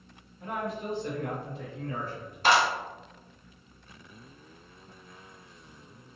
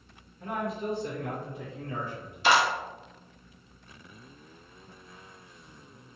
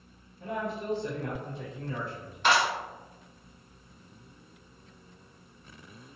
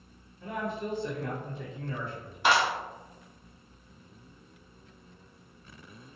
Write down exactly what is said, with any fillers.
And I am still sitting up and taking nourishment.